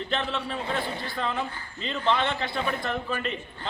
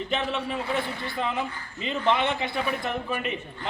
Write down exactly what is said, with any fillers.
విద్యార్థులకు మేము ఒకటే సూచిస్తా ఉన్నాం, మీరు బాగా కష్టపడి చదువుకోండి.